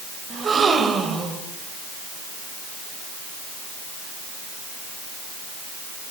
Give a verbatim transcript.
(no speech)